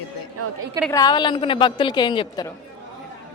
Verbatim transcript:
Okay, ఇక్కడికి రావాలనుకునే భక్తులకి ఏం చెప్తారు?